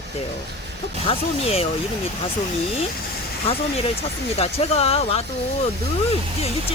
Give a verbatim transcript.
다솜이에요. 이름이 다솜이. 다솜이를 쳤습니다. 제가 와도 늘 일찍